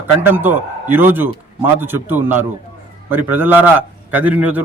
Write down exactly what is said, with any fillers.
కంఠంతో ఈరోజు మాతో చెప్తూ ఉన్నారు. మరి ప్రజలారా, కదిరి నియోజక